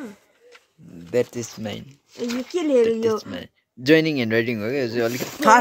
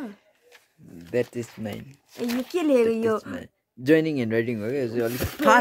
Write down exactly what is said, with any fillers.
That is mine. You kill her. Joining and writing. Okay, so